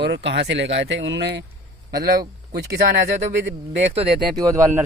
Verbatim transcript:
और कहाँ से लेकर आए थे उन्होंने। मतलब कुछ किसान ऐसे होते भी देख तो देते हैं प्योर वाला